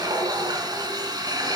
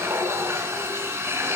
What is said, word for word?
(no speech)